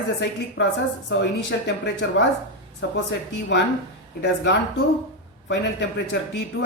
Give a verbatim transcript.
the cyclic process. So initial temperature was suppose at T one, it has gone to final temperature T two.